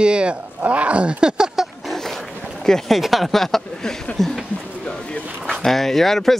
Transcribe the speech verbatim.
Yeah. Ah. Okay, got him out. All right, you're out of prison.